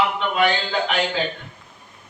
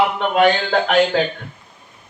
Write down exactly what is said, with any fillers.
of the wild ibex.